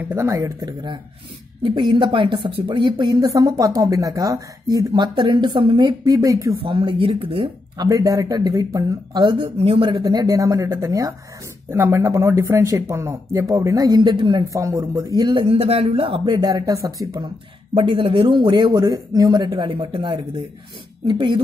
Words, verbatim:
தான் நான் எடுத்துருக்கிறேன். இப்போ இந்த பாயிண்ட்டை சப்ஸ்டிட் பண்ணி இப்போ இந்த சம்ம பார்த்தோம் அப்படின்னாக்கா இது மற்ற ரெண்டு சம்முமே பி பை கியூ ஃபார்மில் இருக்குது. அப்படியே டைரெக்டாக டிவைட் பண்ணணும். அதாவது நியூமரேட்டர் தனியாக டினாமினேட்டர் தனியாக நம்ம என்ன பண்ணுவோம், டிஃப்ரென்ஷியேட் பண்ணோம். எப்போ அப்படின்னா இன்டெர்மினன்ட் ஃபார்ம் வரும்போது இல்லை இந்த வேல்யூவில் அப்படியே டைரெக்டாக சப்ஸ்டிட் பண்ணணும். பட் இதில் வெறும் ஒரே ஒரு நியூமரேட்டர் வேல்யூ மட்டும்தான் இருக்குது. இப்போ இது